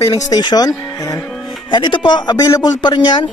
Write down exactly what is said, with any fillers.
filling station. Ayan. And ito po, available pa rin yan